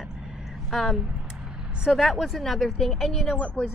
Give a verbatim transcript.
Um, so that was another thing. And you know what, boys